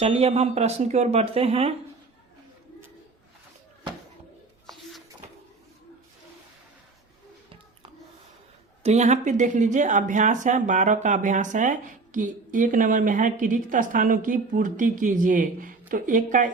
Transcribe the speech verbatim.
चलिए अब हम प्रश्न की ओर बढ़ते हैं। तो यहाँ पे देख लीजिए अभ्यास है, बारह का अभ्यास है कि एक नंबर में है कि रिक्त स्थानों की पूर्ति कीजिए। तो एक का